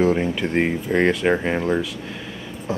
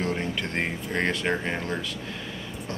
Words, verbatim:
building to the various air handlers.